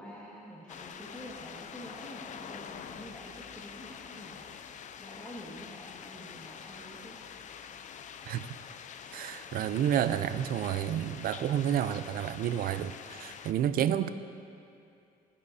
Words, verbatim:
mình cảm thấy là sẽ cái lỗi này như vậy cái kinh nói gì như vậy rồi mình ra Đà Nẵng xong rồi bà cũng không thể nào mà làm bạn bên ngoài được, mình nó chán lắm.